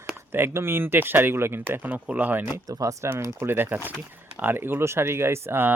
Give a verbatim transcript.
তো একদম ইনটেক শাড়িগুলো কিন্তু এখনও খোলা হয়নি, তো ফার্স্ট টাইম আমি খুলে দেখাচ্ছি। আর এগুলো শাড়ি গাইস